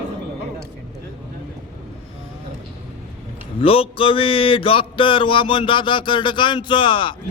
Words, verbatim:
लोककवी doctor Wamandada कर्डकांचा